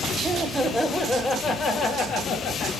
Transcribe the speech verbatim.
(no speech)